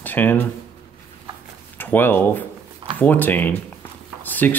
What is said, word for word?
ten, twelve, fourteen, sixteen.